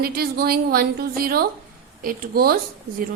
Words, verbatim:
It is going one to zero, it goes zero